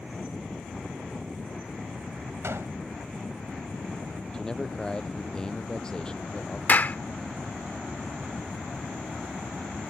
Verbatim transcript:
She never cried through pain or vexation, but often